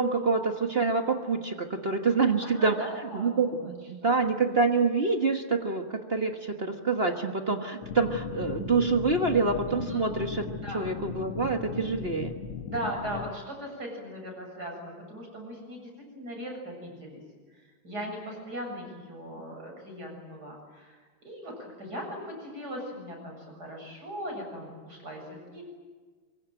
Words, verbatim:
какого-то случайного попутчика, который ты знаешь, ты там нико да, никогда не увидишь, так, э, как-то легче это рассказать, чем потом ты там, э, душу вывалил, а потом смотришь этому Да. человеку в глаза, это тяжелее. Да, да, вот что-то с этим, наверно, связано, потому что мы с ней действительно редко виделись. Я не постоянный её, э, клиент была. И вот как-то я там поделилась, у меня там всё хорошо, я там ушла из одни